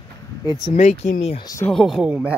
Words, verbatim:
It's making me so mad.